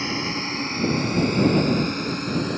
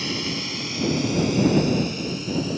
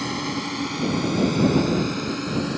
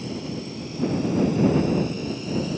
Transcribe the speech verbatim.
(no speech)